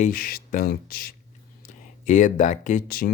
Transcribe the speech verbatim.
estante. E da quietinha